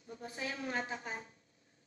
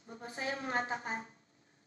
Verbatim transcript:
Bapak saya mengatakan,